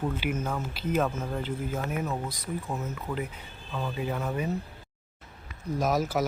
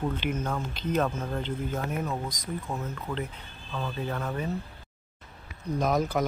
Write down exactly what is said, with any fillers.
ফুলটির নাম কি আপনারা যদি জানেন অবশ্যই কমেন্ট করে আমাকে জানাবেন। লাল কালার